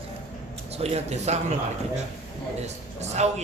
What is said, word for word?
소희한테 싸우는 거 아니야? 싸우기